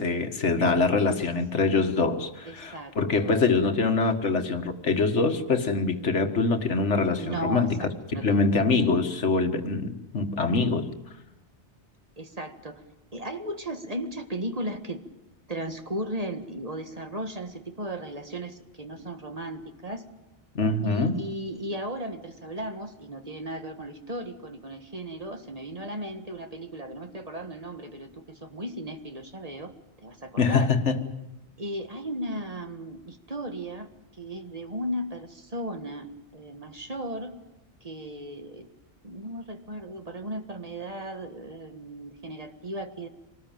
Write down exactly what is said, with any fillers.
se, se da la relación entre ellos dos. Porque pues ellos no tienen una relación, ro- ellos dos pues en Victoria Abdul no tienen una relación No, romántica, son simplemente exactamente. amigos, se vuelven mm, amigos. Exacto. Eh, Hay muchas, hay muchas películas que transcurren y- o desarrollan ese tipo de relaciones que no son románticas. Y, Ujú. y- y ahora, mientras hablamos, y no tiene nada que ver con lo histórico ni con el género, se me vino a la mente una película que no me estoy acordando el nombre, pero tú que sos muy cinéfilo, ya veo, te vas a acordar. Eh, hay una mm, historia que es de una persona eh, mayor que no recuerdo, por alguna enfermedad eh, degenerativa que